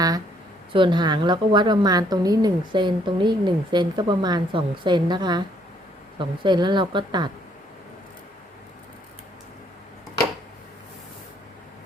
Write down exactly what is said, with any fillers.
นะส่วนหางเราก็วัดประมาณตรงนี้หนึ่งเซนตรงนี้อีกหนึ่งเซนก็ประมาณสองเซนนะคะสองเซนแล้วเราก็ตัด